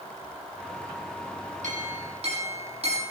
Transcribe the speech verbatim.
(no speech)